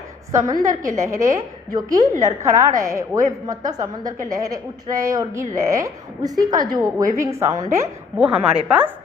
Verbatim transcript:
समंदर के लहरें जो कि लड़खड़ा रहे हैं, वेव मतलब समंदर के लहरें उठ रहे और गिर रहे हैं, उसी का जो वेविंग साउंड है वो हमारे पास